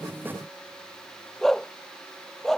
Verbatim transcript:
(no speech)